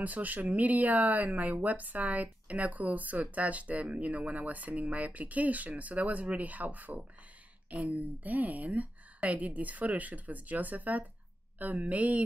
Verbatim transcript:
on social media and my website, and I could also attach them, you know, when I was sending my application. So that was really helpful. And then I did this photo shoot with Josephat. Amazing.